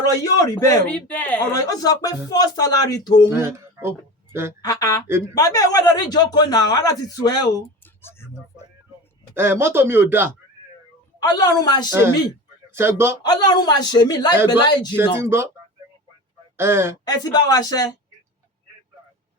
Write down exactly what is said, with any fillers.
ọ̀rọ̀ yóò rí bẹ́ẹ̀ o ọ̀rọ̀ yóò sọ pé first salary tòun bàbá ẹ̀ wọ́n lórí ìjókòó náà ara ti tù ẹ́ o. mọ́tò mi ò dáa. Ọlọ́run máa ṣe mí. ṣe gbọ́. Ọlọ́run máa ṣe mí láìpẹ́ láì jìnnà. ṣe ti ń gbọ́. ẹ ti bá wa ṣe.